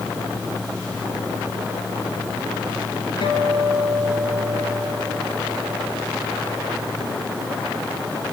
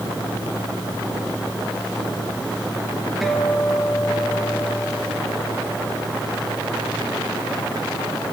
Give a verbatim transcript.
(no speech)